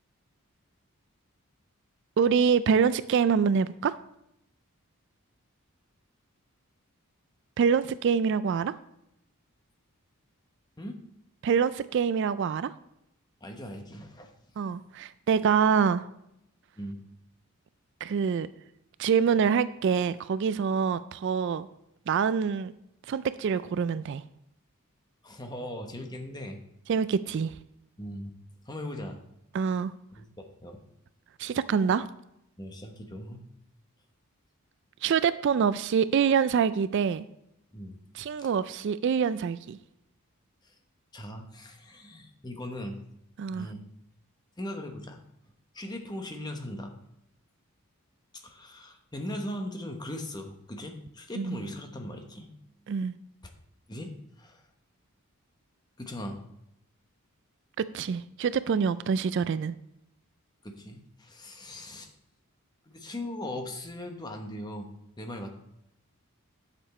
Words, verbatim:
우리 밸런스 게임 한번 해볼까? 밸런스 게임이라고 알아? 응? 밸런스 게임이라고 알아? 알죠, 알지. 어, 내가 응. 그 질문을 할게. 거기서 더 나은 선택지를 고르면 돼. 어, 재밌겠는데. 재밌겠지? 음, 한번 해보자. 어, 재밌을 것 같아요. 시작한다. 네, 시작해줘. 휴대폰 없이 일 년 살기 대 음. 친구 없이 일 년 살기. 자, 이거는 어, 음, 생각을 해보자. 휴대폰 없이 일 년 산다. 옛날 사람들은 그랬어, 그지? 휴대폰을 위 음, 살았단 말이지, 음, 그지? 그렇잖아, 그치. 휴대폰이 없던 시절에는. 그치? 근데 친구가 없으면 또 안 돼요. 내 말 맞?